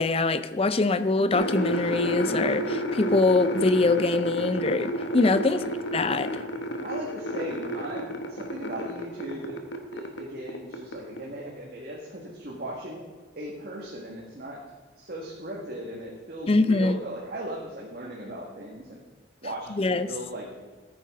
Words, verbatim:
I like watching like little documentaries or people video gaming or, you know, things like that. I like the same. I'm something about YouTube, it, it, again, it's just like again they it's because it's you're watching a person and it's not so scripted and it feels real. Mm-hmm. But like I love just like learning about things and watching people build Yes. like